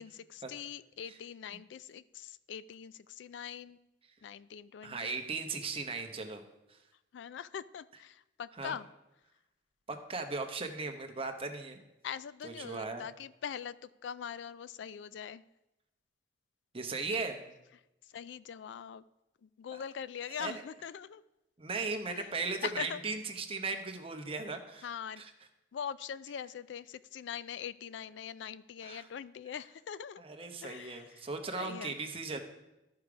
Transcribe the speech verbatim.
sixty, eighteen ninety-six, eighteen sixty-nine, nineteen twenty. हाँ eighteen sixty-nine चलो है ना पक्का हाँ पक्का अभी ऑप्शन नहीं है मेरे को आता नहीं है ऐसा तो, तो नहीं हो सकता कि पहला तुक्का मारे और वो सही हो जाए। ये सही है सही जवाब गूगल कर लिया क्या नहीं मैंने पहले तो nineteen sixty-nine कुछ बोल दिया था हाँ वो ऑप्शंस ही ऐसे थे sixty-nine है eighty-nine है या ninety है या twenty है अरे सही है सोच रहा हूँ केबीसी